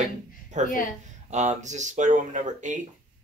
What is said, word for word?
Perfect. Yeah. Um, this is Spider Woman number eight.